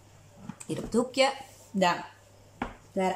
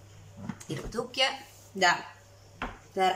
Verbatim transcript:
Hier op het hoekje. Dan daar